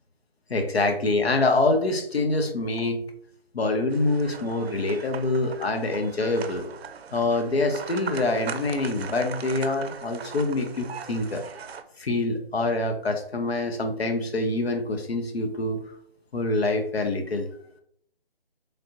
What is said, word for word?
Exactly, and all these changes make Bollywood movies more relatable and enjoyable. Uh, they are still uh, entertaining, but they are also make you think, uh, feel, or uh, customize. Sometimes uh, even questions you to whole life a little.